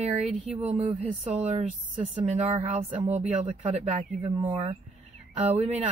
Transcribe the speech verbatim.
married, he will move his solar system into our house and we'll be able to cut it back even more. Uh, we may not